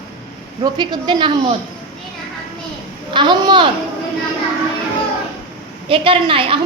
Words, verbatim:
রফিক উদ্দিন আহমদ আহমদ একার নাই